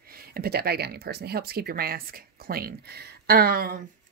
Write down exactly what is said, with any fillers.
and put that back down in your purse. And it helps keep your mask clean. Um,